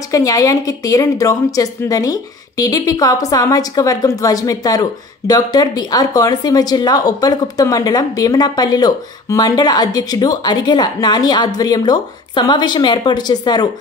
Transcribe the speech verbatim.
న్యాయానికి తీరని ద్రోహం చేస్తుందని టీడీపీ కాపు సామాజిక వర్గం ధ్వజమెత్తారు. డాక్టర్ బిఆర్ కోనసీమ జిల్లా ఉప్పలగుప్తం మండలం భీమనాపల్లిలో మండల అధ్యక్షుడు అరిగెల నాని ఆధ్వర్యంలో సమావేశం ఏర్పాటు చేశారు.